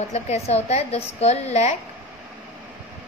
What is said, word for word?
मतलब कैसा होता है, द स्कल लैक